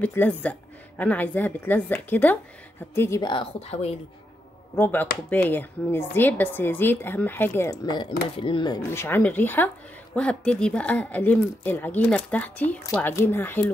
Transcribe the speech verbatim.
بتلزق، انا عايزاها بتلزق كده. هبتدي بقى اخد حوالي ربع كوبايه من الزيت، بس زيت اهم حاجه مش عامل ريحه. وهبتدي بقى الم العجينه بتاعتي واعجنها حلو